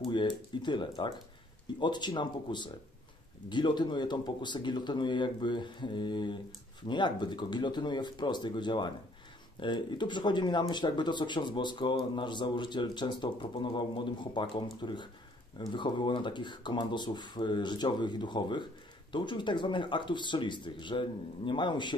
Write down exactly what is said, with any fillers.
i tyle, tak? I odcinam pokusę. Gilotynuję tą pokusę, gilotynuję jakby, nie jakby, tylko gilotynuję wprost jego działanie. I tu przychodzi mi na myśl jakby to, co ksiądz Bosko, nasz założyciel, często proponował młodym chłopakom, których wychowywał na takich komandosów życiowych i duchowych, to uczył ich tak zwanych aktów strzelistych, że nie mają się